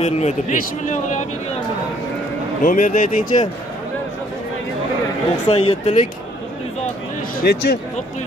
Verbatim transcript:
Verilmedi. besh milyon lira berganman. Nomerni aytingchi. to'qson yettilik. to'qqiz yuz oltmish. Nechi?